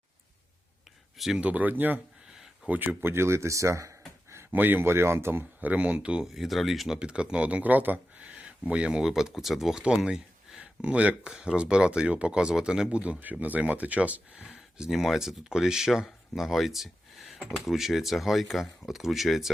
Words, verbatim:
Всім доброго дня! Хочу поділитися моїм варіантом ремонту гідравлічного підкатного домкрата. В моєму випадку це двохтонний. Ну, як розбирати його, показувати не буду, щоб не займати час. Знімається тут коліща на гайці, відкручується гайка, відкручується